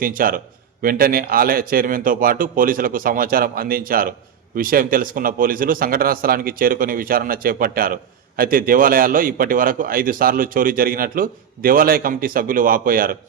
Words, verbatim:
గుర్తించారు. వెంటనే ఆలయ చైర్మన్తో పాటు పోలీసులకు సమాచారం అందించారు. విషయం తెలుసుకున్న పోలీసులు సంఘటనా స్థలానికి చేరుకొని విచారణ చేపట్టారు. అయితే దేవాలయాల్లో ఇప్పటి వరకు ఐదు సార్లు చోరీ జరిగినట్లు దేవాలయ కమిటీ సభ్యులు వాపోయారు.